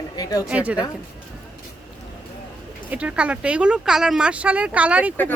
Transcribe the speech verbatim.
এটা হচ্ছে এই যে দেখেন এটার কালারটা, এগুলো কালার মার্শালের কালারই খুব